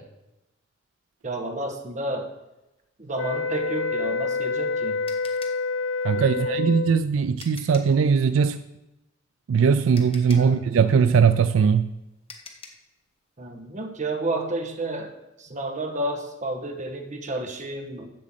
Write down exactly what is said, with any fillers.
Ya valla aslında zamanı pek yok ya. Nasıl geleceğim ki? Kanka yüzmeye gideceğiz. Bir iki yüz saatliğine yüzeceğiz. Biliyorsun bu bizim hobimiz. Yapıyoruz her hafta sonu. Hmm, yok ya bu hafta işte sınavlar daha az kaldı. Dedim bir çalışayım.